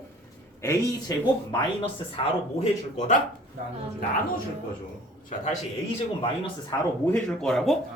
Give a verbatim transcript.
a제곱 마이너스 사로 뭐 해줄 거다? 나눠줄, 나눠줄 거죠. 자, 다시 a제곱 마이너스 사로 뭐 해줄 거라고?